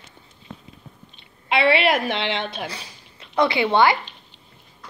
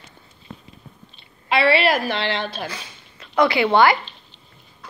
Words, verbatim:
I rate it a nine out of ten. Okay, why?